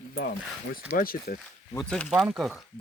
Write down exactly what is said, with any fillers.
Да, ось бачите, в оцих банках